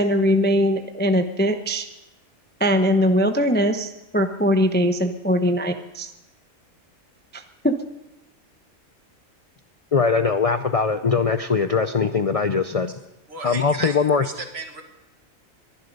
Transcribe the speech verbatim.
to remain in a ditch and in the wilderness for forty days and forty nights. Right, I know. Laugh about it and don't actually address anything that I just said. Well, um, hey, I'll say one more. Step in